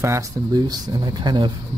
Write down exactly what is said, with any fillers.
fast and loose, and I kind of